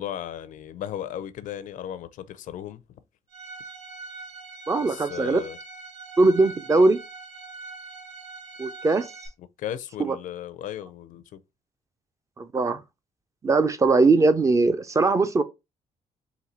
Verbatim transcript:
الموضوع يعني بهوأ قوي كده، يعني اربع ماتشات يخسروهم. اه لا بس خمسه غلط آه، دول اتنين في الدوري والكاس والكاس سوبر وال وايوه والسوبر. اربعه. لا مش طبيعيين يا ابني الصراحه. بص